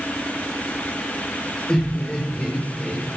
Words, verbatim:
(no speech)